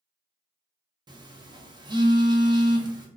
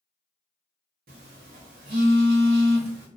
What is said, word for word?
(no speech)